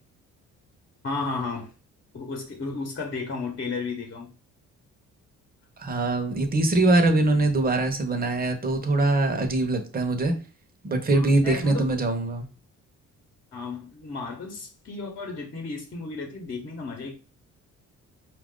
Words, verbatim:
हाँ हाँ हाँ, उसके उ- उसका देखा हूँ, टेलर भी देखा हूँ। हाँ, ये तीसरी बार अब इन्होंने दोबारा से बनाया है तो थोड़ा अजीब लगता है मुझे, बट फिर हाँ भी ए, देखने तो मैं मतलब जाऊँगा। हाँ, मार्वल्स की और जितनी भी इसकी मूवी रहती है देखने का मजा ही